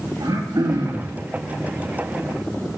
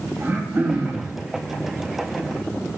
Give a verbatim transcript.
(no speech)